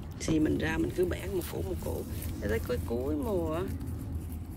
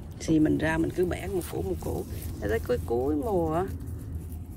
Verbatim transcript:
Thì mình ra mình cứ bẻ một củ một củ. Để tới cuối cuối mùa